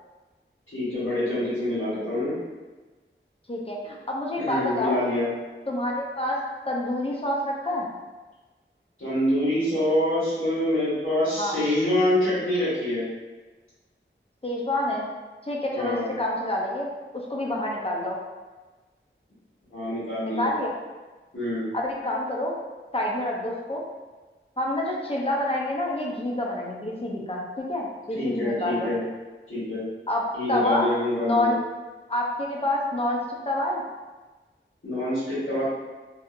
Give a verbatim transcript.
ठीक है, बड़े चमचे से मिला लेता हूँ। ठीक है। अब मुझे एक बात बताओ, मिला लिया। तुम्हारे पास तंदूरी सॉस रखा है? तंदूरी सॉस मेरे पास हाँ। सेजवान चटनी रखी है। सेजवान है? ठीक है, चलो इससे हाँ। काम चला लेंगे। उसको भी बाहर निकाल लो। हाँ, निकाल लिया। निकाल लिया? हम्म। अब एक काम करो, साइड में रख दो उसको। हम ना जो चिल्ला बनाएंगे ना, ये घी का बनाएंगे, देसी घी का, ठीक है? देसी ठीक घी है, निकाल ठीक लो। है, ठीक है। अब घी तवा। निकाल लिया, निकाल लिया। नॉन आपके पास नॉन स्टिक तवा है? नॉन स्टिक तवा